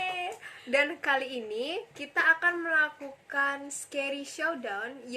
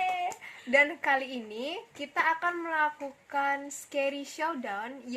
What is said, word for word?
Dan kali ini kita akan melakukan scary showdown.